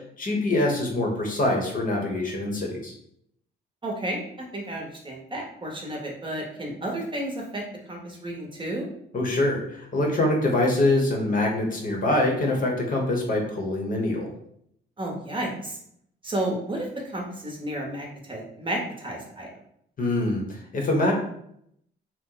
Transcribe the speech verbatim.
G P S is more precise for navigation in cities. Okay, I think I understand that portion of it, but can other things affect the compass reading too? Oh, sure. Electronic devices and magnets nearby can affect a compass by pulling the needle. Oh, yikes. So, what if the compass is near a magnetized magnetized item? Hmm. If a